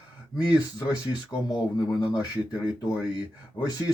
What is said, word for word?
міст з російськомовними на нашій території. Російські